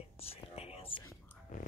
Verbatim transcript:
It's A S M R.